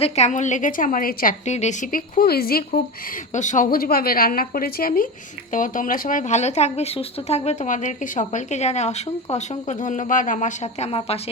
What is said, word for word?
কেমন লেগেছে আমার এই চাটনির রেসিপি। খুব ইজি, খুব সহজভাবে রান্না করেছি আমি। তো তোমরা সবাই ভালো থাকবে, সুস্থ থাকবে। তোমাদেরকে সকলকে জানাই অসংখ্য অসংখ্য ধন্যবাদ আমার সাথে আমার পাশে